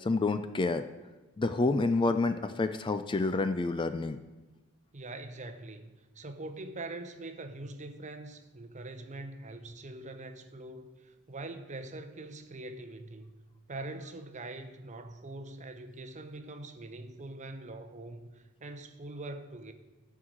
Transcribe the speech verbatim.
Some don't care. The home environment affects how children view learning. Yeah, exactly. Supportive parents make a huge difference. Encouragement helps children explore, while pressure kills creativity. Parents should guide, not force. Education becomes meaningful when law, home, and school work together.